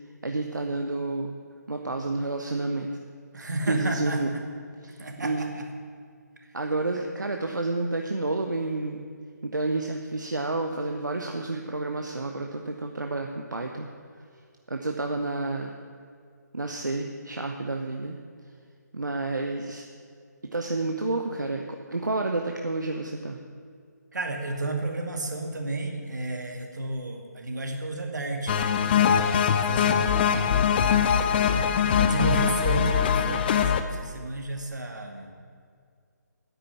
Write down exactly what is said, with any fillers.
a gente tá dando uma pausa no relacionamento. E agora, cara, eu tô fazendo um tecnólogo em inteligência artificial, fazendo vários cursos de programação. Agora eu tô tentando trabalhar com Python. Antes eu tava na, na C, Sharp da vida. Mas... E tá sendo muito louco, cara. Em qual área da tecnologia você tá? Cara, eu tô na programação também. É, eu tô. A linguagem que eu uso é Dart. Você manja essa.